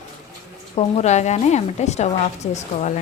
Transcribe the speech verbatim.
పొంగు రాగానే ఏమంటే stove off చేసుకోవాలండి.